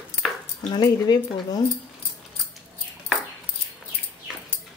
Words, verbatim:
அதனால் இதுவே போதும்.